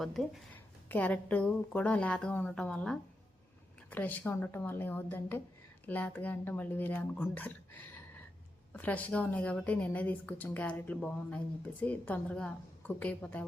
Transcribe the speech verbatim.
కొద్ది క్యారెట్ కూడా లేతగా ఉండటం వల్ల, ఫ్రెష్గా ఉండటం వల్ల ఏమవుద్దంటే, లేతగా అంటే మళ్ళీ వేరే అనుకుంటారు, ఫ్రెష్గా ఉన్నాయి కాబట్టి నిన్నే తీసుకొచ్చాం క్యారెట్లు బాగున్నాయని చెప్పేసి, తొందరగా కుక్ అయిపోతాయి.